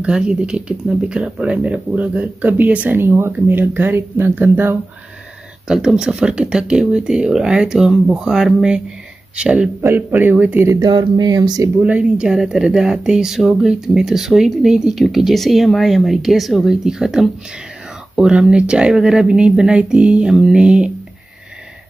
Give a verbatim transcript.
घर ये देखिए कितना बिखरा पड़ा है मेरा पूरा घर। कभी ऐसा नहीं हुआ कि मेरा घर इतना गंदा हो। कल तो हम सफ़र के थके हुए थे और आए तो हम बुखार में शल पल पड़े हुए थे। रिदा और में हमसे बोला ही नहीं जा रहा था। रिदा आते ही सो गई तो मैं तो सोई भी नहीं थी, क्योंकि जैसे ही हम आए हमारी गैस हो गई थी ख़त्म और हमने चाय वगैरह भी नहीं बनाई थी। हमने